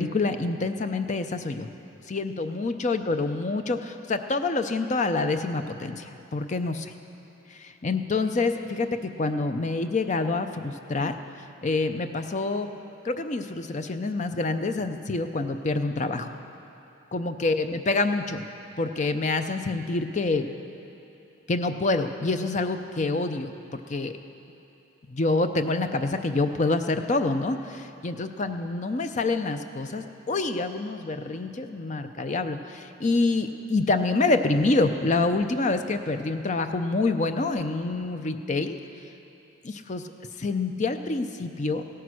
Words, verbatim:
película intensamente, esa soy yo. Siento mucho, lloro mucho, o sea, todo lo siento a la décima potencia, ¿por qué? No sé. Entonces, fíjate que cuando me he llegado a frustrar, eh, me pasó, creo que mis frustraciones más grandes han sido cuando pierdo un trabajo. Como que me pega mucho, porque me hacen sentir que, que no puedo, y eso es algo que odio, porque yo tengo en la cabeza que yo puedo hacer todo, ¿no? Y entonces cuando no me salen las cosas, uy, hago unos berrinches, marca diablo. Y, y también me he deprimido. La última vez que perdí un trabajo muy bueno en un retail, hijos, sentí al principio